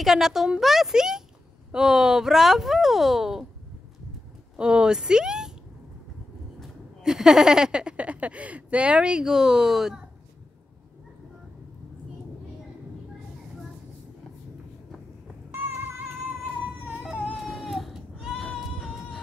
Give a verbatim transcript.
Ka natumba, see? Oh, bravo! Oh, see? Very good.